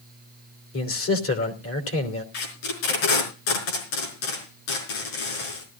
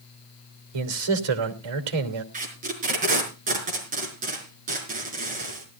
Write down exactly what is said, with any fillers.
He insisted on entertaining it.